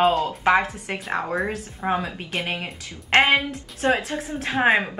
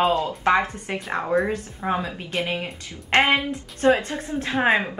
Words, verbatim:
five to six hours from beginning to end. So it took some time, but